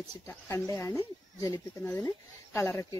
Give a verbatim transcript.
കണ്ടയാണ് ജ്വലിപ്പിക്കുന്നതിന് കളറൊക്കെ